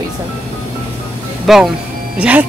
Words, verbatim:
Bom, já